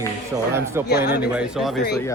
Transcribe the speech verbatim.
So I'm still playing well, anyway, so obviously, yeah.